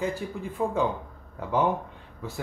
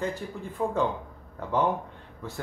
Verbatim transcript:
qualquer tipo de fogão, tá bom? Você